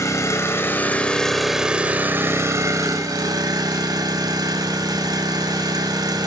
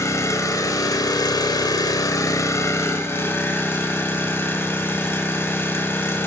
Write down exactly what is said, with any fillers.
(no speech)